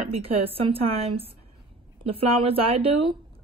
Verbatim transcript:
because sometimes the flowers I do,